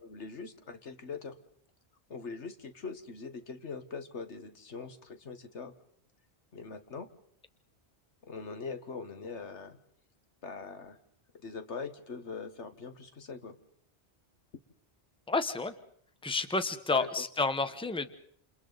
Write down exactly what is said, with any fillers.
On voulait juste un calculateur. On voulait juste quelque chose qui faisait des calculs à notre place, quoi, des additions, soustractions, et cetera. Mais maintenant, on en est à quoi? On en est à, bah, des appareils qui peuvent euh, faire bien plus que ça, quoi. Ouais, c'est vrai. Puis je sais pas si t'as si t'as remarqué, mais